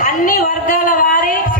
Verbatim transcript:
అన్ని వర్గాల వారి